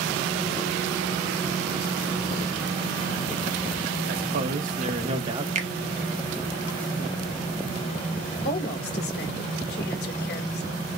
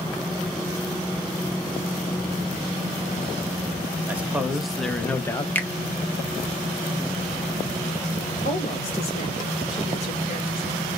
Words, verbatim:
I suppose there is no doubt. Almost as many kids are parents.